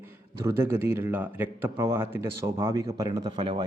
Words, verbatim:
ദ്രുതഗതിയിലുള്ള രക്തപ്രവാഹത്തിൻ്റെ സ്വാഭാവിക പരിണത ഫലമായി